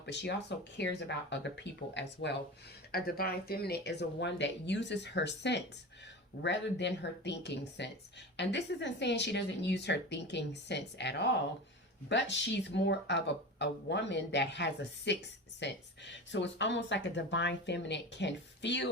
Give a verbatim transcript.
but she also cares about other people as well. A divine feminine is a one that uses her sense rather than her thinking sense. And this isn't saying she doesn't use her thinking sense at all, but she's more of a, a woman that has a sixth sense. So it's almost like a divine feminine can feel